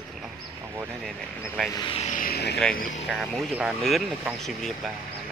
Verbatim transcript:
bóng bóng này này này cái này này cái này cả mũi cho bà nướng này còn suy việt bà